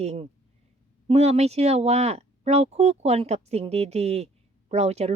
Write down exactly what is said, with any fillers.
จริงเมื่อไม่เชื่อว่าเราคู่ควรกับสิ่งดีๆเราจะ